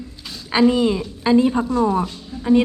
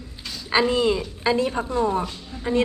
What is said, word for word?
อันนี้อันนี้ผักหนอกอันนี้